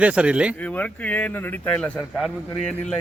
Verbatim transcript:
Sir ಇಲ್ಲಿ work ಏನು ನಡೀತಾ ಇಲ್ಲ ಸರ್, ಕಾರ್ಮಿಕರು ಏನಿಲ್ಲ.